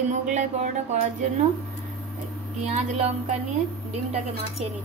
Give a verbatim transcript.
মোগলাই পরোটা করার জন্য পেঁয়াজ লঙ্কা নিয়ে ডিমটাকে মাখিয়ে নিই।